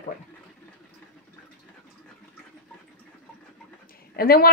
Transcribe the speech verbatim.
And then what